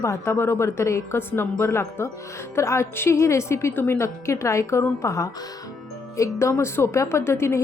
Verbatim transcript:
भाताबरोबर तर एकच नंबर लागतं। तर आजची ही रेसिपी तुम्ही नक्की ट्राय करून पहा, एकदम सोप्या पद्धतीने